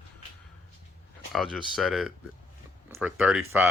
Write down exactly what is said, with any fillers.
I'll just set it for thirty-five.